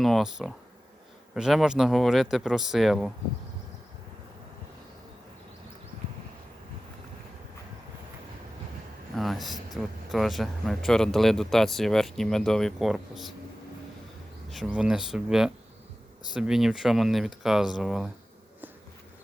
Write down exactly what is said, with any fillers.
носу. Вже можна говорити про силу. Ось тут теж ми вчора дали дотацію верхній медовий корпус, щоб вони собі, собі ні в чому не відказували.